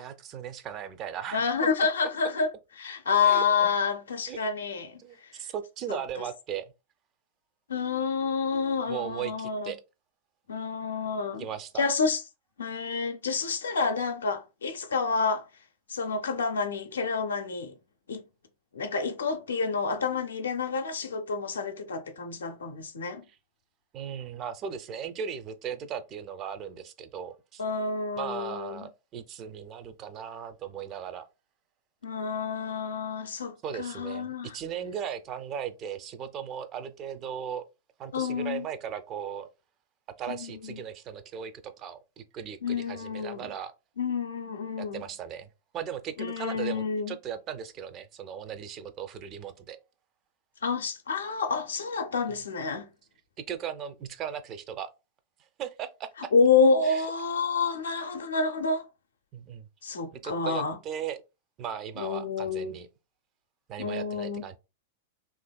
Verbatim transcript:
あと数年しかないみたいな。ああ、確かに。そっちのあれもあって、うーもう思い切っん、うてーん、うーん。じゃあ、来ました。そし、えー、じゃあ、そしたら、なんか、いつかは、その、カタナに、ケローナに、い、なんか、行こうっていうのを頭に入れながら仕事もされてたって感じだったんですね。うん、まあそうですね。遠距離ずっとやってたっていうのがあるんですけど、うーん、まあ、いつになるかなと思いながら。うーん、そっそうですね。か。いちねんぐらい考えて、仕事もある程度、半年ぐらいうん、前からこう、新しい次うん、の人の教育とかをゆっくりゆっうくり始めながん、らうん、うん、やってましたね。まあでも結う局カナダでもちょっん。とやったんですけどね。その同じ仕事をフルリモートで。あ、しあーあ、そうだったんですね。結局あの、見つからなくて人が。おー、なるほど、なるほど。うんうん。そっで、ちょっとやっか。て、まあ今は完全おー、に何もやってないっておー。感じ。